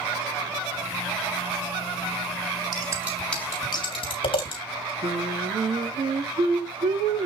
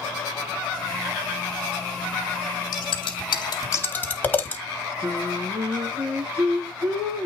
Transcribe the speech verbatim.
(no speech)